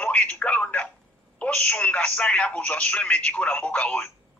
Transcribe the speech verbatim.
mo itukalo nda osunga sari ya kozwa soins médicaux na mboka oyo